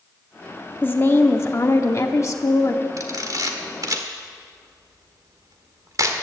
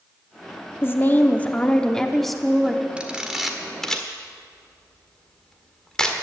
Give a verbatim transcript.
His name is honored in every school or